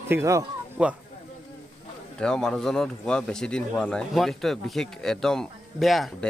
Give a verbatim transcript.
ঠিক আছে অ কোৱা তেওঁ মানুহজনৰ ঢুকুৱা বেছি দিন হোৱা নাই দেখটো বিশেষ একদম বেয়া